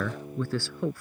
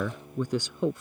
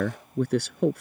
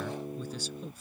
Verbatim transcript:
with this hope